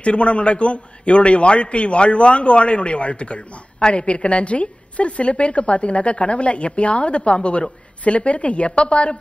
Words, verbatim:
திருமணம் நடக்கும். இவருடைய வாழ்க்கை வாழ்வாங்க வாழ என்னுடைய வாழ்த்துக்கள். அழைப்பிற்கு நன்றி சார். சில பேருக்கு பாத்தீங்கன்னாக்கா கனவுல எப்பயாவது பாம்பு வரும், சில பேருக்கு எப்ப பாரு